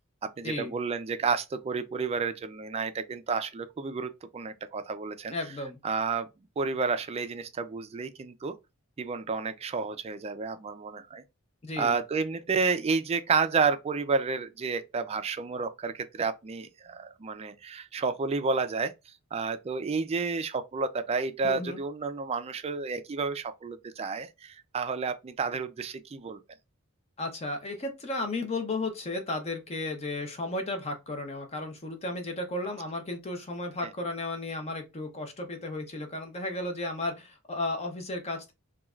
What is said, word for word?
আপনি যেটা জি। বললেন যে কাজ তো করি পরিবারের জন্যই। না এটা কিন্তু আসলে খুবই গুরুত্বপূর্ণ একটা কথা বলেছেন। একদম। আ পরিবার আসলে এই জিনিসটা বুঝলেই কিন্তু জীবনটা অনেক সহজ হয়ে যাবে আমার মনে হয়। আ জি। তো এমনিতে এই যে কাজ আর পরিবারের যে একটা ভারসাম্য রক্ষার ক্ষেত্রে আপনি আ মানে সফলই বলা যায়। আ তো এই যে সফলতাটা এটা হু, যদি হু। অন্যান্য মানুষও একইভাবে সফল হতে চায়, তাহলে আপনি তাদের উদ্দেশ্যে কি বলবেন? আচ্ছা, এক্ষেত্রে আমি বলব হচ্ছে তাদেরকে যে সময়টা ভাগ করে নেওয়া। কারণ শুরুতে আমি যেটা করলাম আমার কিন্তু সময় ভাগ হ্যাঁ, করে নেওয়া নিয়ে আমার একটু কষ্ট পেতে হয়েছিল। কারণ দেখা গেল যে আমার আ অফিসের কাজ